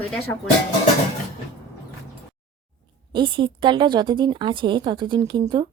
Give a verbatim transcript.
এটা সব করে নিই। এই শীতকালটা যতদিন আছে ততদিন কিন্তু